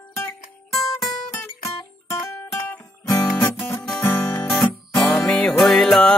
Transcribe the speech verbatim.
আমি হইলাম